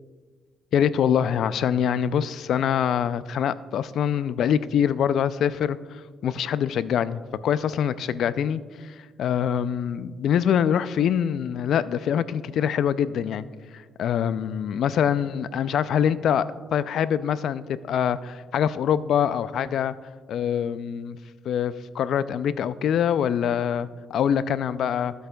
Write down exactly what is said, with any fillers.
يا ريت والله، عشان يعني بص انا اتخنقت اصلا بقالي كتير برضو عايز اسافر، ومفيش حد مشجعني، فكويس اصلا انك شجعتني. أم، بالنسبه نروح فين؟ لا ده في اماكن كتيره حلوه جدا يعني. أم، مثلا انا مش عارف هل انت طيب حابب مثلا تبقى حاجه في اوروبا او حاجه أم، في في قاره امريكا او كده، ولا اقول لك انا بقى